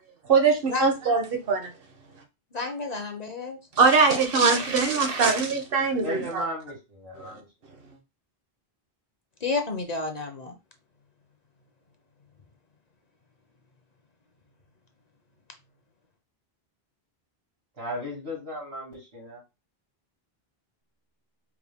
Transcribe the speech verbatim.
خودش میخواست بازی کنه. زنگ بزنم بهت؟ آره اگه شما دارین مستقیم بهش زنگ بزنید. دیق میده آدمو. تعویض بزنم من بشینم.